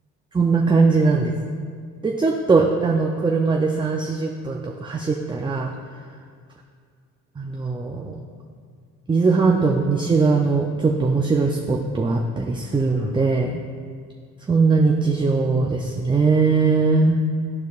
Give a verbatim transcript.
そんな感じなんです。で、ちょっと、あの、車でさんしじゅっぷんとか走ったらあの、伊豆半島の西側のちょっと面白いスポットがあったりするので、そんな日常ですね。